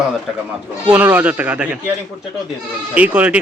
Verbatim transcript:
হাজার টাকা মাত্র পনেরো হাজার টাকা। দেখেন এই কোয়ালিটি